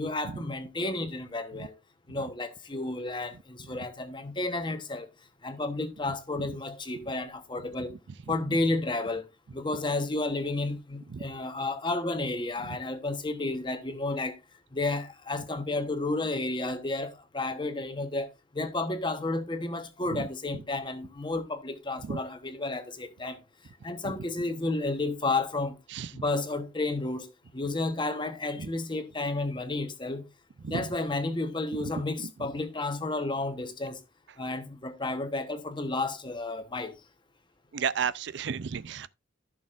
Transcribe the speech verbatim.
you have to maintain it in very well, you know, like fuel and insurance and maintenance itself. And public transport is much cheaper and affordable for daily travel, because as you are living in uh, uh, urban area and urban cities, that you know, like they are, as compared to rural areas, they are private, uh, you know, their their public transport is pretty much good at the same time, and more public transport are available at the same time. And some cases, if you live far from bus or train routes, using a car might actually save time and money itself. That's why many people use a mixed public transport or long distance uh, and private vehicle for the last uh, mile. Yeah, absolutely.